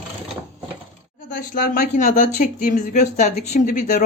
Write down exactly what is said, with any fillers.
Arkadaşlar makinede çektiğimizi gösterdik. Şimdi bir de